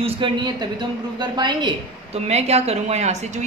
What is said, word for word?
Use करनी है तभी तो हम प्रूव कर पाएंगे। तो मैं क्या करूंगा यहाँ से जो